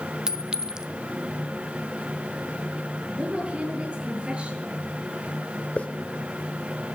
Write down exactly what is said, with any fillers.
Liberal candidates confession.